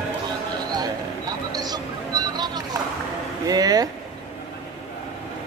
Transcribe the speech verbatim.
Yeah.